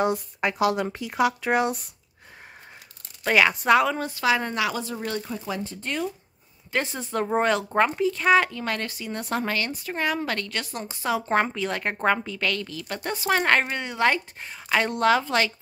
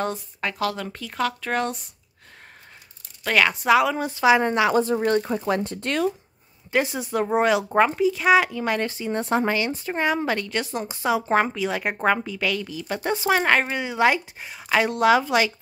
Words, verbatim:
I call them peacock drills. But yeah, so that one was fun, and that was a really quick one to do. This is the Royal Grumpy Cat. You might have seen this on my Instagram, but he just looks so grumpy, like a grumpy baby. But this one I really liked. I love like